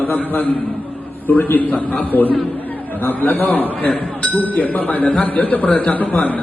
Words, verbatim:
นะครับท่านธุรกิจสัตย์ผลนะครับแล้วก็แขกผู้เกียรติมากมายหลายท่านเดี๋ยวจะประชาสัมพันธ์